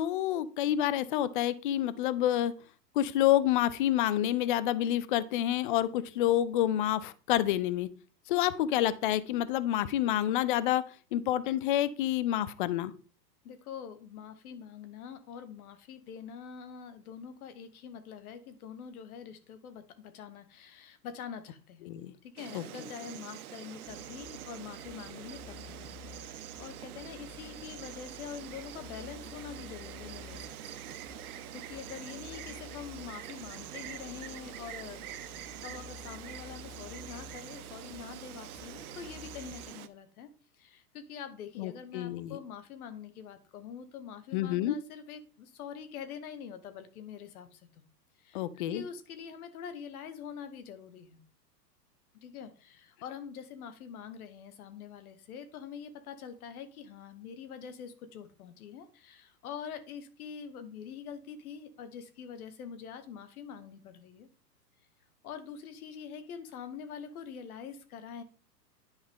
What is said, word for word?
तो कई बार ऐसा होता है कि मतलब अ, कुछ लोग माफ़ी माँगने में ज़्यादा बिलीव करते हैं और कुछ लोग माफ़ कर देने में। सो आपको क्या लगता है कि मतलब माफ़ी माँगना ज़्यादा इम्पोर्टेंट है कि माफ़ करना? देखो, माफ़ी माँगना और माफ़ी देना दोनों का एक ही मतलब है कि दोनों जो है रिश्ते को बता बचाना बचाना चाहते हैं, ओके, ठीक है? अगर ओके। चाहे माफ़ करेंगे तब भी और माफ़ी माँगेंगे तब भी। और कहते हैं ना इसी की वजह से और इन दोनों का बैलेंस होना भी ज़रूरी है मेरे हिसाब से। क्योंकि अगर ये नहीं है कि सिर्फ़ हम माफ़ी माँगते ही रहें और अब अगर सामने वाला हमें सॉरी ना करे, सॉरी ना दे वापसी में, तो ये भी कहीं न कहीं गलत है। क्योंकि आप देखिए, अगर मैं ओके। आपको माफ़ी माँगने की बात कहूँ, तो माफ़ी हुँ, माँगना हुँ। सिर्फ़ एक सॉरी कह देना ही नहीं होता बल्कि मेरे हिसाब से तो। ओके। क्योंकि उसके लिए हमें थोड़ा रियलाइज़ होना भी ज़रूरी है, ठीक है? और हम जैसे माफ़ी माँग रहे हैं सामने वाले से, तो हमें ये पता चलता है कि हाँ, मेरी वज़ह से इसको चोट पहुँची है और इसकी व मेरी ही गलती थी और जिसकी वज़ह से मुझे आज माफ़ी माँगनी पड़ रही है। और दूसरी चीज़ ये है कि हम सामने वाले को रियलाइज़ कराएँ